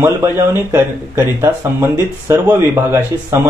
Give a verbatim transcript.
अंमलबजावणी करिता संबंधित सर्व विभागाशी समन्वय